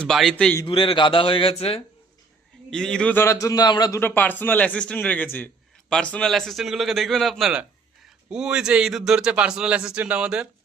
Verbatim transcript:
বাড়িতে ইঁদুরের গাদা হয়ে গেছে। ইঁদুর ধরার জন্য আমরা দুটো পার্সোনাল অ্যাসিস্ট্যান্ট রেখেছি। পার্সোনাল অ্যাসিস্ট্যান্ট গুলোকে দেখবেন আপনারা, ওই যে ইঁদুর ধরছে পার্সোনাল অ্যাসিস্ট্যান্ট আমাদের।